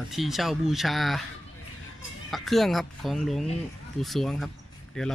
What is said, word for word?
ที่เช่าบูชาพระเครื่องครับของหลวงปู่สวงครับ